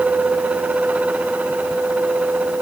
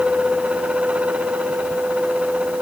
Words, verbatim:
(no speech)